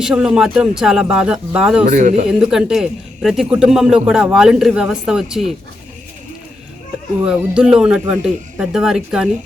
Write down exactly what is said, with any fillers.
విషయంలో మాత్రం చాలా బాధ బాధ వస్తుంది. ఎందుకంటే ప్రతి కుటుంబంలో కూడా వాలంటరీ వ్యవస్థ వచ్చి వృద్ధుల్లో ఉన్నటువంటి పెద్దవారికి కానీ